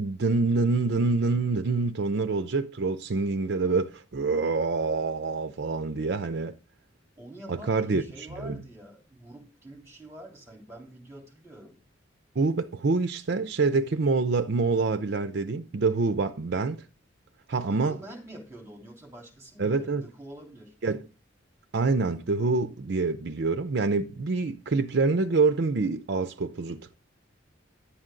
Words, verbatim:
dın dın dın dın dın tonlar olacak. Troll singing'de de böyle "Aa" falan diye hani Onu yapan akar bir diye şey vardı düşünüyorum. ya. Grup gibi bir şey vardı sanki. Ben bir video hatırlıyorum. Who, Who işte şeydeki Moğol, Moğol abiler dediğim The Who ba- Band. Ha The Who ama Band mi yapıyordu onu yoksa başkası mı evet yapıyordu? evet. The Who olabilir. Ya aynen The Who diye biliyorum. Yani bir kliplerinde gördüm bir ağız kopuzu